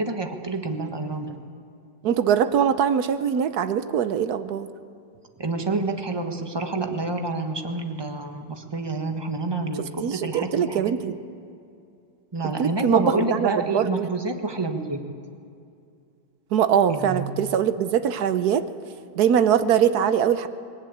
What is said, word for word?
كده جاي أحط لِك جنبها الأيران ده. وأنتم جرّبتوا بقى مطاعم مشاوي هناك عجبتكم والّا إيه الأخبار؟ المشاوي هناك حلوة، بس بصراحة لأ، لا يُعلى على المشاوي ال المصرية يعني، إحنا هنا شُفتِ، كفتة شُفتِ قُلت الحاتي لِك يا حلوة. بنتي، لا، قُلت لأ، لِك هناك ما المطبخ باقول لِك بتاعنا بقى إيه، جبار هناك. مخبوزات وحلويات. هُم آه، فعلًا يعني كنت لسه هاقول لِك بالذات الحلويات دايمًا واخدة rate عالي أوي الح